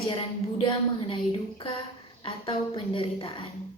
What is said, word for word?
Ajaran Buddha mengenai duka atau penderitaan.